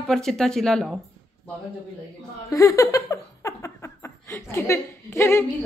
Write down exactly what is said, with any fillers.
पर चिट्टा चिला लाओ।